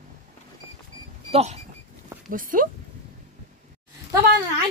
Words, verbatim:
تحفه. بصوا طبعا انا